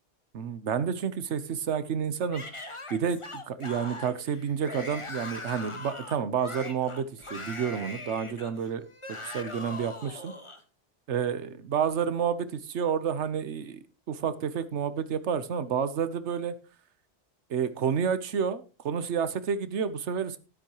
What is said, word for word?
Hmm, ben de çünkü sessiz sakin insanım. Bir de ka- yani taksiye binecek adam, yani hani ba- tamam, bazıları muhabbet istiyor. Biliyorum onu. Daha önceden böyle kısa bir dönem bir yapmıştım. Ee, bazıları muhabbet istiyor. Orada hani ufak tefek muhabbet yaparsın ama bazıları da böyle e, konuyu açıyor. Konu siyasete gidiyor. Bu sefer